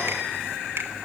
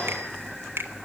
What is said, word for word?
(no speech)